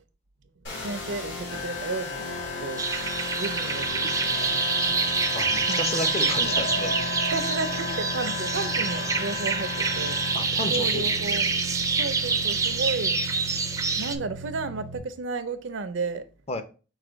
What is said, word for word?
先生が受けてくれたようなこう部分の意識がひたすら蹴る感じなんですね。ひたすら蹴ってパンチ、パンチも両方入ってて、あ、パンチも両方、そうそうそう、すごいなんだろう、普段全くしない動きなんで、はい、